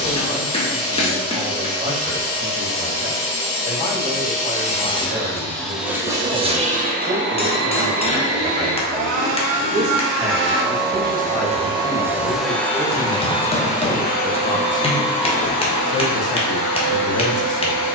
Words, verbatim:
So electricity is called electric heat refrigeration. And by the way, it requires hot air to work with cold so food can cool effectively. This process is quickest by combining liquid cooking methods like cold with hot steam. So it's essentially a conveyor system.